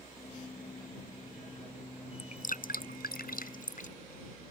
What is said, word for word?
(no speech)